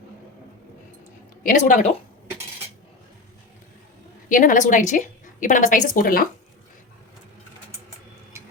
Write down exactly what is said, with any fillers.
எண்ணெய் சூடாகட்டும். எண்ணெய் நல்லா சூடாயிடுச்சு. இப்போ நம்ம ஸ்பைசஸ் போட்டுடலாம்.